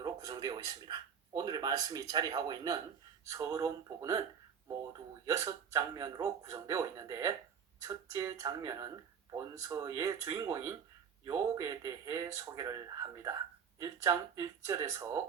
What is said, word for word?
로 구성되어 있습니다. 오늘의 말씀이 자리하고 있는 서론 부분은 모두 여섯 장면으로 구성되어 있는데, 첫째 장면은 본서의 주인공인 욥에 대해 소개를 합니다. 일 장 일 절에서